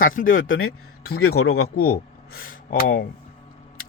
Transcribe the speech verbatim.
같은 데였더니 두 개 걸어갖고 어